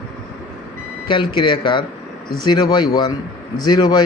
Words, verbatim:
Calculate zero by one, zero by